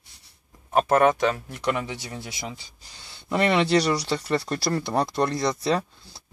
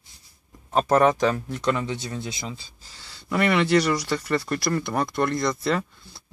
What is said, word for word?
aparatem Nikonem D dziewięćdziesiąt. No miejmy nadzieję, że już za chwilę skończymy tę aktualizację.